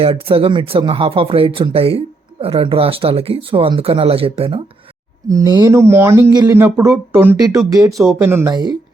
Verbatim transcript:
అటు సగం ఇటు సగం హాఫ్ ఆఫ్ రైడ్స్ ఉంటాయి రెండు రాష్ట్రాలకి. సో అందుకని అలా చెప్పాను. నేను మార్నింగ్ వెళ్ళినప్పుడు ట్వంటీ టూ గేట్స్ ఓపెన్ ఉన్నాయి.